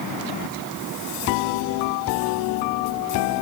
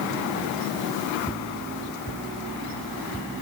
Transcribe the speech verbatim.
(no speech)